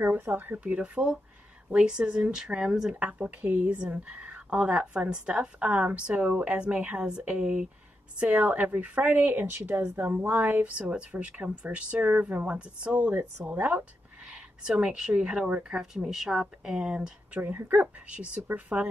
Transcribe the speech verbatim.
her with all her beautiful laces and trims and appliques and all that fun stuff. Um, so Esme has a sale every Friday and she does them live, so it's first come first serve, and once it's sold, it's sold out. So make sure you head over to Crafty Me Shop and join her group. She's super fun.